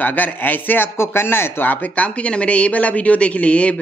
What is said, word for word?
तो अगर ऐसे आपको करना है तो आप एक काम कीजिए ना, मेरे ये वाला वीडियो देख लीजिए,